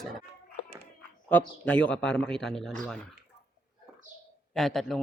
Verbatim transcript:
Op, layo ka para makita nila ang liwanag. Yan, tatlong